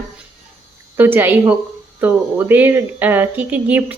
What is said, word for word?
তো যাই হোক, তো ওদের কী কী গিফট